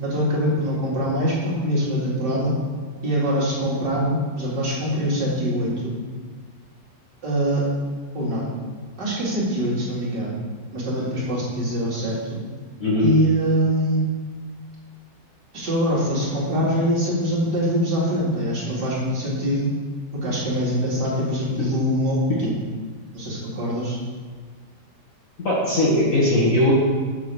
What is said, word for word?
Então acabei por não comprar mais porque vi a segunda temporada. E agora se comprar, por exemplo, acho que comprei o sete e o oito. Uh, ou não. Acho que é sete e oito, se não me engano. Mas também depois posso dizer ao certo. Uhum. E uh, se eu agora fosse comprar, já ia ser, por exemplo, dez volumes à frente. Acho que não faz muito sentido. Porque acho que é mais interessante ter, por exemplo, o volume um. Não sei se concordas. Bah, sim, é assim, eu